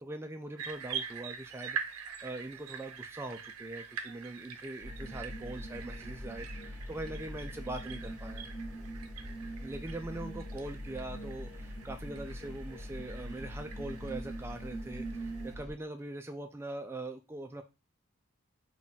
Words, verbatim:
तो कहीं न कहीं मुझे भी थोड़ा डाउट हुआ कि शायद अ, इनको थोड़ा गुस्सा हो चुके हैं क्योंकि मैंने इनके इतने सारे कॉल्स आए, मैसेजेस आए, तो कहीं न कहीं मैं इनसे बात नहीं कर पाया। लेकिन जब मैंने उनको कॉल किया तो काफ़ी ज़्यादा जैसे वो मुझसे अ, मेरे हर कॉल को ऐज़ अ काट रहे थे या कभी ना कभी जैसे वो अपना अ, को अपना